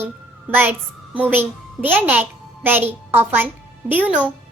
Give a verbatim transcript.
birds moving their neck very often? Do you know